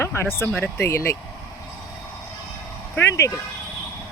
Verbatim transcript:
அரச மரத்து இலை. குழந்தைகள்